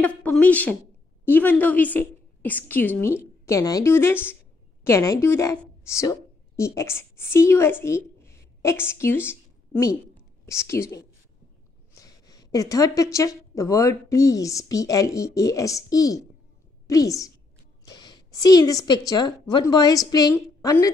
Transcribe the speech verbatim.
of permission, even though we say, excuse me, can I do this? Can I do that? So, E X C U S E, excuse me, excuse me. In the third picture, the word please, P L E A S E, please. See in this picture, one boy is playing under